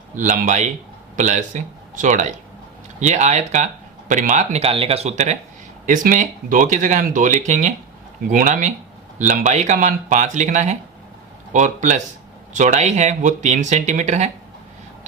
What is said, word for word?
लंबाई प्लस चौड़ाई। ये आयत का परिमाप निकालने का सूत्र है। इसमें दो की जगह हम दो लिखेंगे, गुणा में लंबाई का मान पाँच लिखना है और प्लस चौड़ाई है वो तीन सेंटीमीटर है।